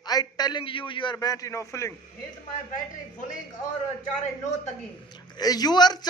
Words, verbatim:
I telling you your battery no filling. Hit my battery filling or charge no tagi. You are